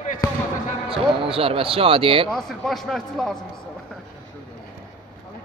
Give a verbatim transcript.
Son zərbəsi Adil. Nasir baş məşqçi lazımdır.